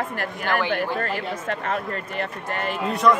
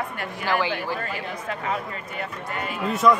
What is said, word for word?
There's no way you would. They're able to step out here day after day. When you talk